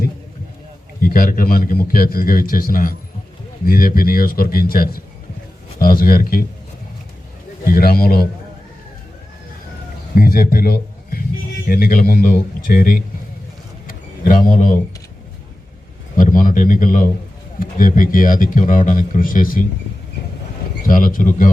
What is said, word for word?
ఈ కార్యక్రమానికి ముఖ్య అతిథిగా ఇచ్చేసిన బీజేపీ నియోజకవర్గ ఇన్ఛార్జ్ రాజు గారికి, ఈ గ్రామంలో బీజేపీలో ఎన్నికల ముందు చేరి గ్రామంలో మరి మొన్నటి ఎన్నికల్లో బీజేపీకి ఆధిక్యం రావడానికి కృషి చేసి చాలా చురుగ్గా